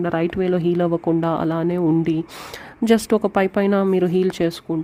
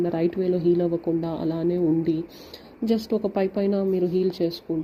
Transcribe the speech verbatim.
right వేలో heal అవ్వకుండా అలానే ఉండి జస్ట్ ఒక పై పైన మీరు హీల్ చేసుకుంటూ